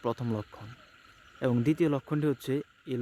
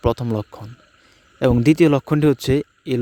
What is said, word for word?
প্রথম লক্ষণ। এবং দ্বিতীয় লক্ষণটি হচ্ছে